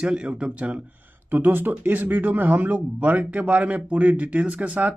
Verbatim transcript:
YouTube channel. तो दोस्तों इस वीडियो में हम लोग वर्ग के बारे में पूरी डिटेल्स के साथ